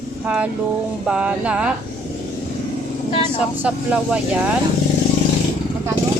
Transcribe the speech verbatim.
halong bala, sapsap lawayan. Magkano?